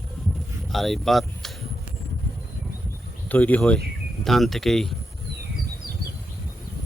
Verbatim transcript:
আর এই বাঁধ তৈরি হয় ধান থেকেই।